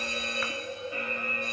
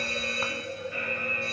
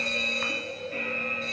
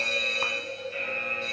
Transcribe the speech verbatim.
(no speech)